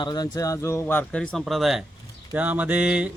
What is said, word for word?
महाराजांचा जो वारकरी संप्रदाय आहे त्यामध्ये